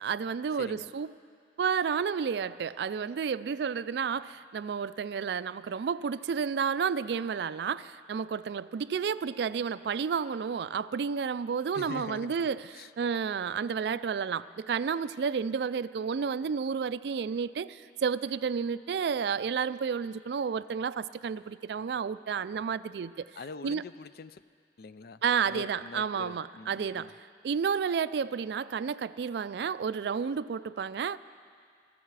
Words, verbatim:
அது வந்து ஒரு சரிங்க. சூப்பரான விளையாட்டு. அது வந்து எப்படி சொல்றதுன்னா, நம்ம ஒருத்தங்கள நமக்கு ரொம்ப புடிச்சிருந்தாலும் அந்த கேம் விளையாடலாம். நமக்கு ஒருத்தங்கள பிடிக்கவே பிடிக்காது, இவன பழி வாங்கணும் அப்படிங்கிறம்போதும் நம்ம வந்து அ அந்த விளையாட்டு விளையாடலாம். இந்த கண்ணாமூச்சில ரெண்டு வகை இருக்கு. ஒண்ணு வந்து நூறு வரைக்கும் எண்ணிட்டு, செவுத்துக்கிட்ட நின்னுட்டு எல்லாரும் போய் ஒளிஞ்சுக்கணும். ஒவ்வொருத்தங்களா ஃபர்ஸ்ட்டு கண்டுபிடிக்கிறவங்க அவுட்டு அந்த மாதிரி இருக்கு. அது இன்ன ஒளிஞ்சு புடிச்சுன்னு சொ இல்லைங்களா? ஆ ஒரு அதேதான். ஆமா, நெருப்பு ஆமா. ம், அதேதான். ம். இன்னொரு விளையாட்டு எப்படின்னா, கண்ண கட்டிருவாங்க. ஒரு ரவுண்டு போட்டுப்பாங்க.